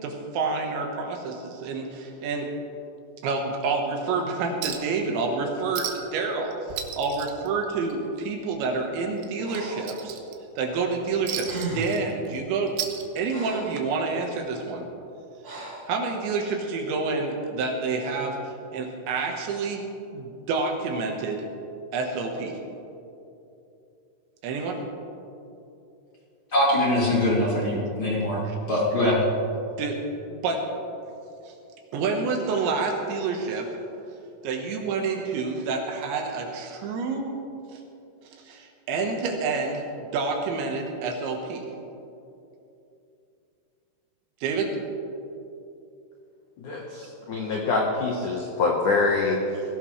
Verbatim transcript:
define our processes. And and I'll, I'll refer back to David, I'll refer to Daryl, I'll refer to people that are in dealerships, that go to dealerships. Dan, you go, any one of you want to answer this one? How many dealerships do you go in that they have an actually documented S O P? Anyone? Documented isn't good enough any, anymore, but go ahead. Did, but when was the last dealership that you went into that had a true end-to-end documented S O P? David? This, I mean, they've got pieces, but very